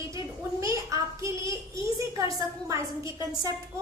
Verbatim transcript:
उनमें आपके लिए इजी कर सकूं माइसिन के कंसेप्ट को।